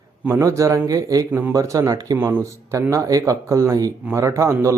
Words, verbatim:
मनोज जरांगे एक नंबरचा नाटकी माणूस, त्यांना एक अक्कल नाही. मराठा आंदोलनात